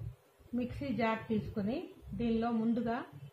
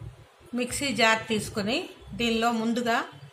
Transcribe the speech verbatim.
mixie jar తీసుకొని దీనిలో ముందుగా